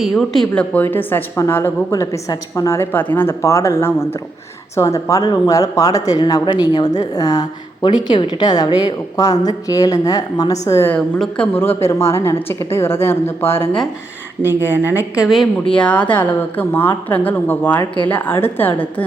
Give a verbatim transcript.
யூடியூப்பில் போயிட்டு சர்ச் பண்ணாலும் கூகுளில் போய் சர்ச் பண்ணாலே பார்த்தீங்கன்னா அந்த பாடல்லாம் வந்துடும். ஸோ அந்த பாடல் உங்களால் பாட தெரியலனா கூட நீங்கள் வந்து ஒலிக்க விட்டுட்டு அதை அப்படியே உட்கார்ந்து கேளுங்க. மனசு முழுக்க முருகப்பெருமானை நினச்சிக்கிட்டு விரதம் இருந்து பாருங்கள். நீங்கள் நினைக்கவே முடியாத அளவுக்கு மாற்றங்கள் உங்கள் வாழ்க்கையில் அடுத்து அடுத்து